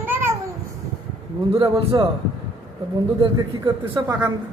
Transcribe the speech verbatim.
বন্ধুরা বলছো তো বন্ধুদেরকে কি করতেছো পাখান